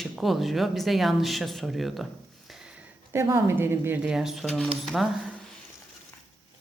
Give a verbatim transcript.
şıkkı oluşuyor. Bize yanlışa soruyordu. Devam edelim bir diğer sorumuzla.